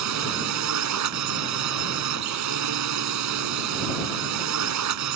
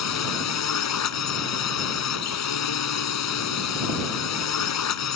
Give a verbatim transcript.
(no speech)